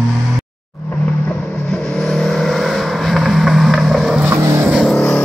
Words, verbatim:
(no speech)